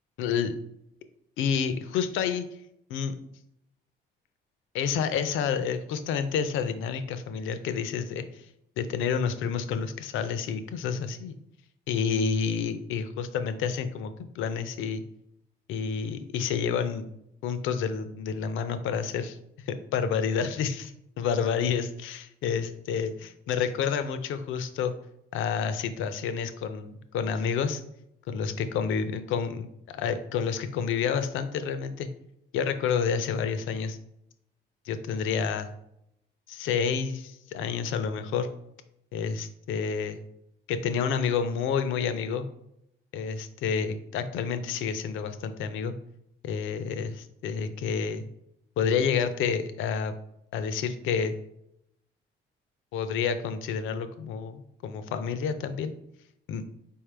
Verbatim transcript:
L- Y justo ahí, mm, esa, esa, eh, justamente esa dinámica familiar que dices de, de tener unos primos con los que sales y cosas así, y, y justamente hacen como que planes y, y, y se llevan juntos del- de la mano para hacer barbaridades, barbaries. Este, me recuerda mucho justo a situaciones con, con amigos con los que conviv- con, ah, con los que convivía bastante realmente. Yo recuerdo de hace varios años, yo tendría seis años a lo mejor, este, que tenía un amigo muy, muy amigo, este, actualmente sigue siendo bastante amigo, eh, este, que podría llegarte a, a decir que podría considerarlo como, como familia también.